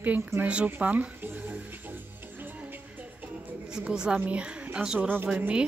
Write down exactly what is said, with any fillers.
Piękny żupan z guzami ażurowymi.